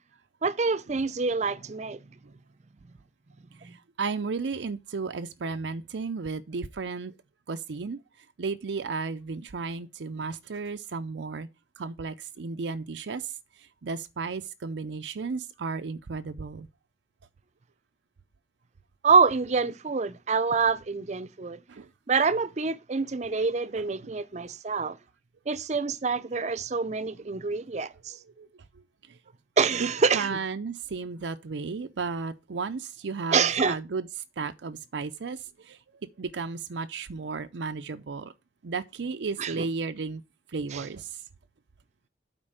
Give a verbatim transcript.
What kind of things do you like to make? I'm really into experimenting with different cuisine. Lately, I've been trying to master some more complex Indian dishes. The spice combinations are incredible. Oh, Indian food. I love Indian food. But I'm a bit intimidated by making it myself. It seems like there are so many ingredients. It can seem that way, but once you have a good stack of spices, it becomes much more manageable. The key is layering flavors.